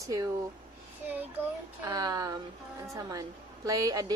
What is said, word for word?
to um, and someone play a